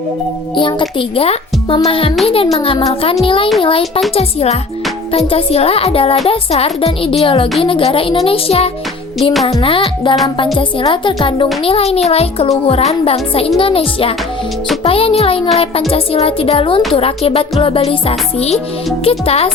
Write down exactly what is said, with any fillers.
Yang ketiga, memahami dan mengamalkan nilai-nilai Pancasila. Pancasila adalah dasar dan ideologi negara Indonesia, di mana dalam Pancasila terkandung nilai-nilai keluhuran bangsa Indonesia. Supaya nilai-nilai Pancasila tidak luntur akibat globalisasi, kita